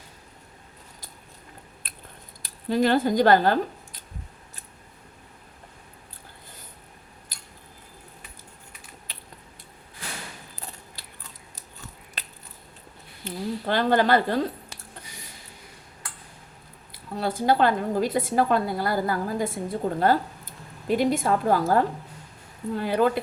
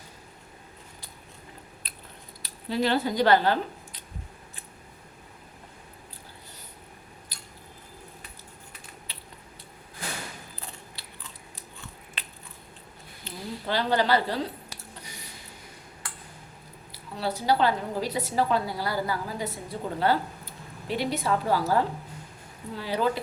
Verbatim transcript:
நீங்களும் செஞ்சு பாருங்கள். குழம்புலமாக இருக்கும். உங்கள் சின்ன குழந்தைங்க உங்கள் வீட்டில் சின்ன குழந்தைங்கள்லாம் இருந்தாங்கன்னா இதை செஞ்சு கொடுங்க, விரும்பி சாப்பிடுவாங்க. ரோட்டி